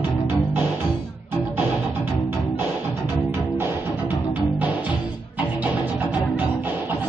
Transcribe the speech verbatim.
(no speech)